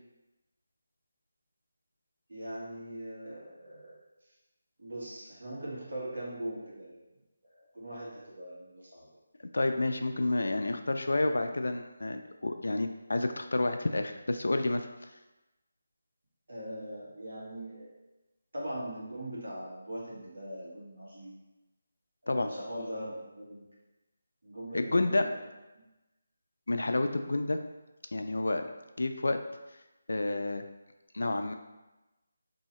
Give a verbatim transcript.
يعني آه، بص احنا ممكن نختار كام جون كده، لأن جون واحد هتبقى الموضوع صعب. طيب ماشي، ممكن ما- يعني اختار شوية وبعد كده ن- يعني عايزك تختار واحد في الآخر، بس قول لي مثلا. آه يعني طبعا الجون بتاع بواتنج ده جون عظيم. انا طبعا. مش هحاول ظهر بالجون. الجون الجون ده ده من حلاوة الجون ده، يعني هو جه في وقت آه، نوعا ما